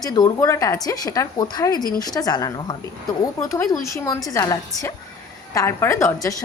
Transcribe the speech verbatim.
যে দোরগোড়াটা আছে সেটার কোথায় জিনিসটা জ্বালানো হবে। তো ও প্রথমে তুলসী মঞ্চে জ্বালাচ্ছে, তারপরে দরজার